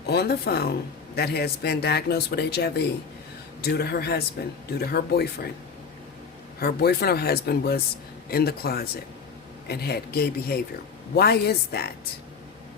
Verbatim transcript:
on the phone that has been diagnosed with H I V due to her husband, due to her boyfriend. Her boyfriend or husband was in the closet and had gay behavior. Why is that?